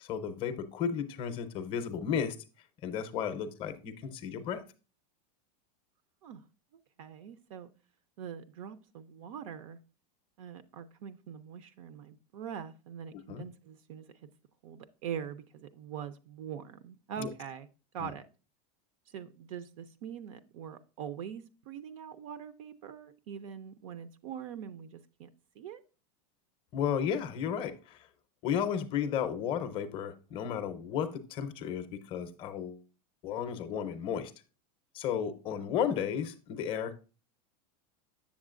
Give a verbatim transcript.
So the vapor quickly turns into visible mist, and that's why it looks like you can see your breath. Huh, okay. So the drops of water uh, are coming from the moisture in my breath, and then it Mhm. condenses as soon as it hits the cold air because it was warm. Yes. Okay, got Mm. it. So does this mean that we're always breathing out water vapor, even when it's warm and we just can't see it? Well, yeah, you're right. We always breathe out water vapor no matter what the temperature is because our lungs are warm and moist. So on warm days, the air